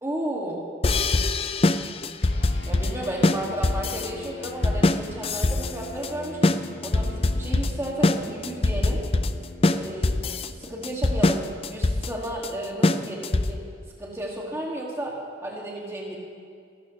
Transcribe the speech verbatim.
Uh, ya bilmiyorum, belki markadan markaya değişiyordur ama galeride geçenlerde bu fiyatları görmüştüm. Onun bir şey hiç söylemedim, yüz diyelim. Sıkıntı yaşamayalım. Yüz sana nasıl gelir? Sıkıntıya sokar mı yoksa halledebileceğim bir